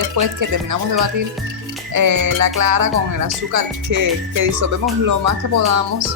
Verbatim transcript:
Después que terminamos de batir eh, la clara con el azúcar que, que disolvemos lo más que podamos.